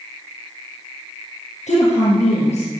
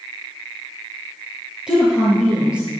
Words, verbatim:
To the Palm Bears,